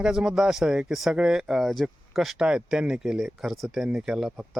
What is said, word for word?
मुद्दा असा आहे की सगळे जे कष्ट आहेत त्यांनी केले, खर्च त्यांनी केला, फक्त